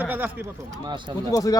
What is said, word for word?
মাশাআল্লাহ